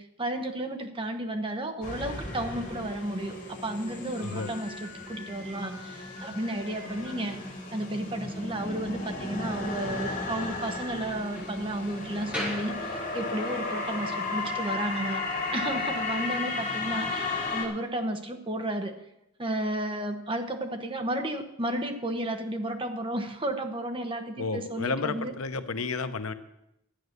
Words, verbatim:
பதினஞ்சு கிலோமீட்டர் தாண்டி வந்தா தான் ஓரளவுக்கு டவுனுக்கு கூட வர முடியும். அப்ப அங்கருந்து ஒரு புரோட்டா மாஸ்டர் கூட்டிட்டு வரலாம் அப்படின்னு ஐடியா பண்ணிங்க அந்த பெரியப்பாட்ட சொல்ல, அவரு வந்து பார்த்தீங்கன்னா, அவங்க அவங்க பசங்கலாம் இருப்பாங்களா, அவங்ககிட்டலாம் சொல்லி எப்படியோ ஒரு புரோட்டா மாஸ்டர் புடிச்சிட்டு வராங்க. வந்தோனே பார்த்தீங்கன்னா, அந்த புரோட்டா மாஸ்டர் போடுறாரு. அ அதுக்கப்புறம் பார்த்தீங்கன்னா, மறுபடியும் மறுபடியும் போய் எல்லாத்துக்கிட்டயும் புரோட்டா போடுறோம், புரோட்டா போடுறோம்ன்னு ஓ! எல்லாத்துக்கிட்டயும் போய் சொல்லிட்டு வந்து விளம்பரப்படுத்துறதுக்கு அப்ப நீங்க தான் பண்ண